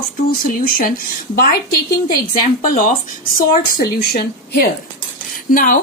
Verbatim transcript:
true solution by taking the example of salt solution here. Now